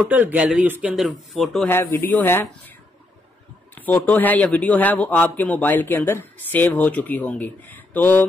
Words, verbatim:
Total gallery, उसके अंदर photo है, वीडियो है, फोटो है या वीडियो है, वो आपके मोबाइल के अंदर सेव हो चुकी होंगी। तो